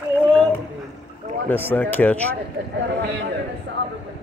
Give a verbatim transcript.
Missed that catch.